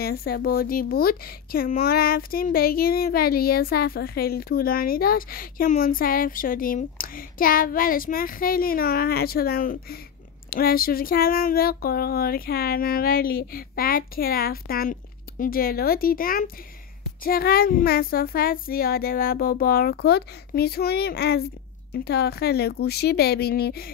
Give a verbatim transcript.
سه‌بعدی بود که ما رفتیم بگیریم، ولی یه صفحه خیلی طولانی داشت که منصرف شدیم که اولش من خیلی ناراحت شدم و شروع کردم به قرقر کردن، ولی بعد که رفتم جلو دیدم چقدر مسافت زیاده و با بارکد میتونیم از داخل گوشی ببینیم.